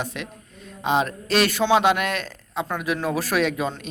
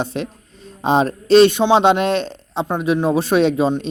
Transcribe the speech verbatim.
আছে। আর এই সমাধানে আপনার জন্য অবশ্যই একজন